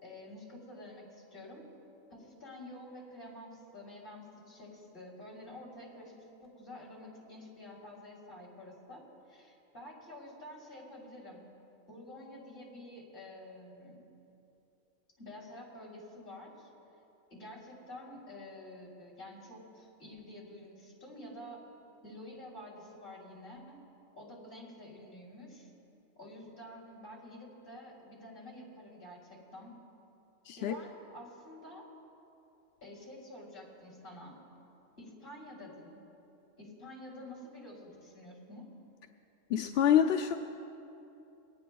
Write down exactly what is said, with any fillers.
E, muskatı da denemek istiyorum. Hafiften yoğun ve kremamsı, meyvemsi, çiçeksi böyle hani ortaya karışık çok güzel aromatik geniş bir yelpazeye sahip orası. Belki o yüzden şey yapabilirim. Burgonya diye bir e, beyaz şarap bölgesi var. Gerçekten e, yani çok iyi diye duymuştum. Ya da Loire Vadisi var yine. O da Blank'le ünlüymüş. O yüzden belki gidip de bir deneme yaparım gerçekten. Ya Şey ben aslında e, şey soracaktım sana. İspanya dedin. İspanya'da nasıl bir rota düşünüyorsunuz? İspanya'da şu